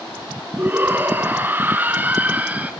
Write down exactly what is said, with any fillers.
(no speech)